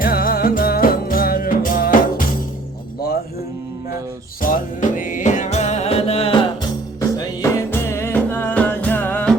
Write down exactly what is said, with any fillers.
yananlar var. Allahümme salli ala seyyidina ya